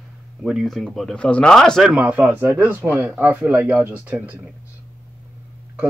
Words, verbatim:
What do you think about that? Now, I said my thoughts. At this point, I feel like y'all just ten minutes.